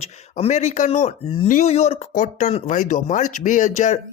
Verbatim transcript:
અમેરિકાનો New York cotton વાયદો March બે હજાર